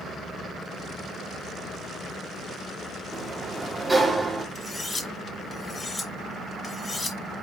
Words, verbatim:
(no speech)